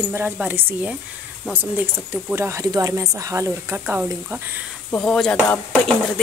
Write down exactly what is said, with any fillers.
दिन भर आज बारिश ही है। मौसम देख सकते हो, पूरा हरिद्वार में ऐसा हाल हो रखा कावड़ियों का, बहुत ज़्यादा। अब तो इंद्र